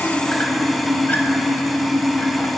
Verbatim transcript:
(no speech)